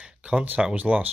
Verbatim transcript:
Contact was lost.